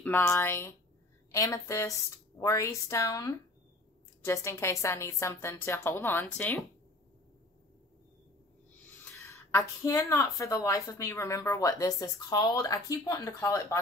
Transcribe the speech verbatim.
my Amethyst Worry Stone, just in case I need something to hold on to. I cannot for the life of me remember what this is called. I keep wanting to call it